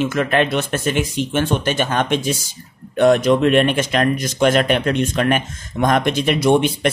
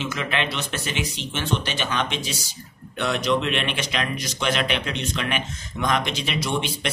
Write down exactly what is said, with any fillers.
nucleotide जो specific sequence होते हैं जहाँ पे जिस जो भी डीएनए के स्ट्रैंड जिसको एज अ टेम्पलेट यूज करना है वहाँ पे जितने जो भी